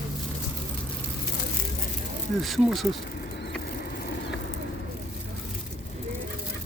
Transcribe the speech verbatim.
숨어서